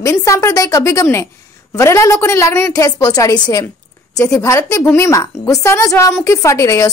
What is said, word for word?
બિનસાંપ્રદાયિક અભિગમને વરેલા લોકોની લાગણીને ઠેસ પહોંચાડી છે, જેથી ભારતની ભૂમિમાં ગુસ્સાનો જ્વાળામુખી ફાટી રહ્યો છે।